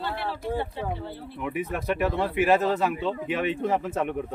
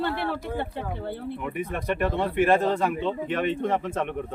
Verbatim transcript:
Notice लक्षात ठेवा. Notice लक्षात ठेवा. तुम्हाला फिरायचं सांगतो. इथून आपण चालू करतो.